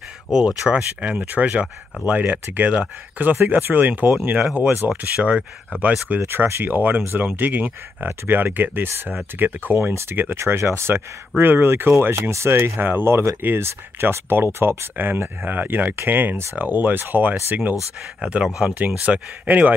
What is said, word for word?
all the trash and the treasure are laid out together, because I think that's really important. You know, I always like to show uh, basically the trashy items that I'm digging uh, to be able to get this, uh, to get the coins, to get the treasure. So really, really cool. As you can see, uh, a lot of it is just bottle tops and, uh, you know, cans, uh, all those higher signals uh, that I'm hunting. So anyway,